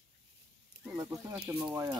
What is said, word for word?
La cuestión es que no vaya